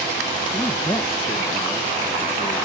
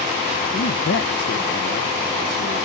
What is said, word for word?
Ooh, yeah. So, you know, uh, we're